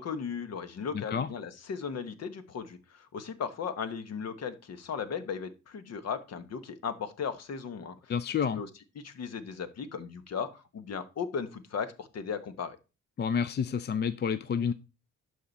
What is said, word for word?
connu, l'origine locale ou D'accord. bien la saisonnalité du produit. Aussi, parfois, un légume local qui est sans label, bah, il va être plus durable qu'un bio qui est importé hors saison, hein. Bien Tu peux sûr. aussi utiliser des applis comme Yuka ou bien Open Food Facts pour t'aider à comparer. Bon merci, ça, ça m'aide pour les produits